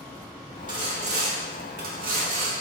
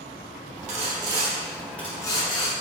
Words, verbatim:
(no speech)